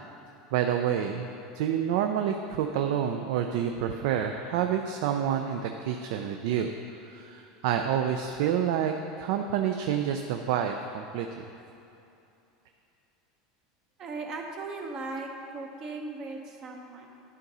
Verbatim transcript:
By the way, do you normally cook alone or do you prefer having someone in the kitchen with you? I always feel like company changes the vibe completely. I actually like cooking with someone.